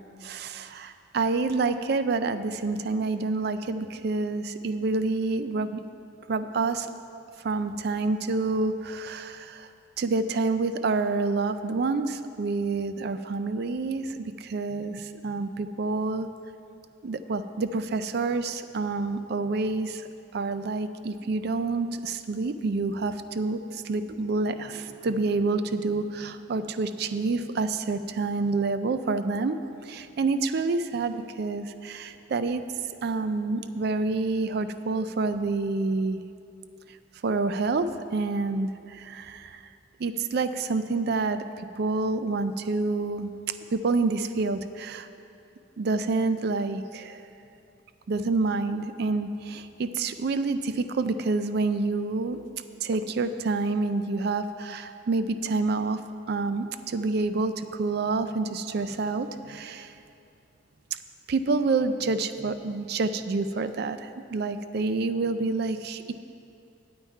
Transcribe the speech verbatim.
I like it, but at the same time, I don't like it because it really rob, rob us from time to to get time with our loved ones, with our families, because um, people, the, well, the professors um, always are like, if you don't sleep, you have to sleep less to be able to do or to achieve a certain level for them. And it's really sad because that it's um, very hurtful for the for our health, and it's like something that people want to people in this field doesn't like doesn't mind. And it's really difficult because when you take your time and you have maybe time off um, to be able to cool off and to stress out, people will judge for, judge you for that. Like they will be like,